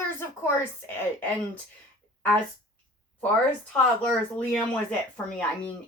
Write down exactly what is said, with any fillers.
Of course, and as far as toddlers, Liam was it for me. I mean,